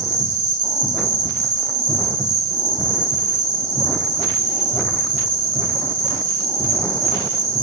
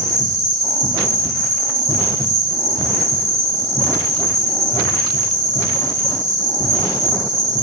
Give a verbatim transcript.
(no speech)